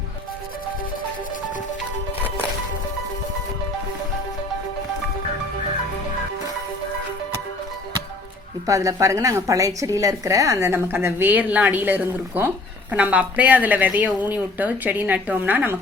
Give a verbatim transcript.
இப்போ அதில் பாருங்கள், நாங்கள் பழைய செடியில் இருக்கிற அந்த நமக்கு அந்த வேர்லாம் அடியில் இருந்திருக்கும். இப்போ நம்ம அப்படியே அதில் விதையை ஊனி விட்டோம், செடி நட்டோம்னா நமக்கு